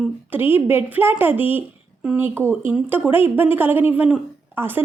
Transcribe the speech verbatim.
Three bed flat అది, నీకు ఇంత కూడా ఇబ్బంది కలగనివ్వను. అసలు